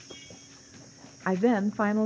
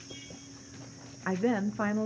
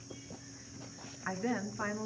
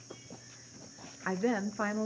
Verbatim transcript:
I then finally